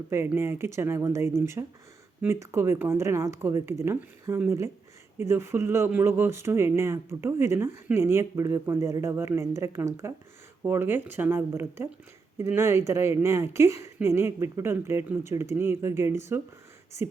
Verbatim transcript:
ಸ್ವಲ್ಪ ಎಣ್ಣೆ ಹಾಕಿ ಚೆನ್ನಾಗಿ ಒಂದು ಐದು ನಿಮಿಷ ಮಿತ್ಕೋಬೇಕು, ಅಂದರೆ ನಾದ್ಕೋಬೇಕು ಇದನ್ನು. ಆಮೇಲೆ ಇದು ಫುಲ್ಲು ಮುಳುಗೋಷ್ಟು ಎಣ್ಣೆ ಹಾಕ್ಬಿಟ್ಟು ಇದನ್ನು ನೆನೆಯೋಕ್ಕೆ ಬಿಡಬೇಕು. ಒಂದು ಎರಡು ಅವರ್ ನೆಂದರೆ ಕಣಕ ಹೋಳಿಗೆ ಚೆನ್ನಾಗಿ ಬರುತ್ತೆ. ಇದನ್ನು ಈ ಥರ ಎಣ್ಣೆ ಹಾಕಿ ನೆನೆಯೋಕ್ಕೆ ಬಿಟ್ಬಿಟ್ಟು ಒಂದು ಪ್ಲೇಟ್ ಮುಚ್ಚಿಡ್ತೀನಿ. ಈಗ ಗೆಣಸು